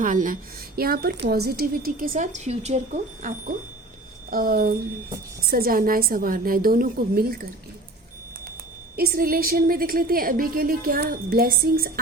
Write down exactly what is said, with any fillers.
संभालना है। यहाँ पर पॉजिटिविटी के साथ फ्यूचर को आपको आ, सजाना है, संवारना है, दोनों को मिल करके। इस रिलेशन में देख लेते हैं अभी के लिए क्या ब्लेसिंग्स